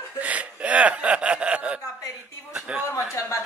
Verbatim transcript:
Aperitivo, mangiare